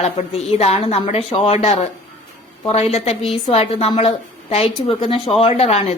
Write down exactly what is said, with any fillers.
അളപ്പെടുത്തി. ഇതാണ് നമ്മുടെ ഷോൾഡർ, പുറകിലത്തെ പീസുമായിട്ട് നമ്മൾ തയ്ച്ചു വെക്കുന്ന ഷോൾഡറാണിത്.